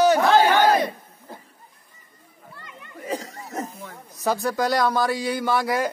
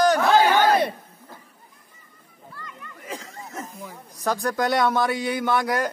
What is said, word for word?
सबसे पहले हमारी यही मांग है